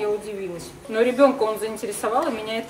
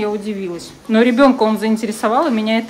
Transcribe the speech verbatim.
Я удивилась. Но ребенка он заинтересовал, и меня это